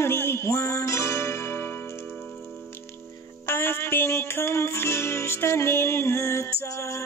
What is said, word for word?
only one. I've been confused and in the dark.